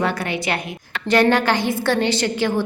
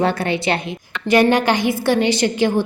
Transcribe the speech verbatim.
सेवा करायची आहे. ज्यांना काहीच करणे शक्य होत